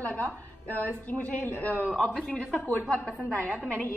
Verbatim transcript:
लगा इसकी मुझे ऑब्वियसली मुझे इसका कोट बहुत पसंद आया तो मैंने ये